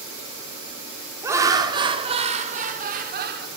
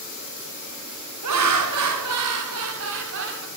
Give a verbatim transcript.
(no speech)